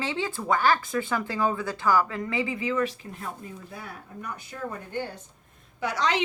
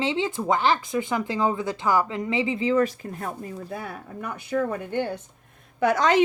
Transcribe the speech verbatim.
maybe it's wax or something over the top, and maybe viewers can help me with that. I'm not sure what it is, but I